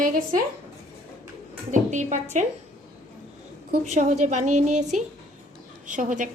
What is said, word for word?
হয়ে গেছে, দেখতেই পাচ্ছেন খুব সহজে বানিয়ে নিয়েছি। সহজে